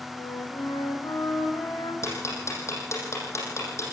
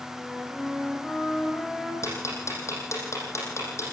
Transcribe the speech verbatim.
(no speech)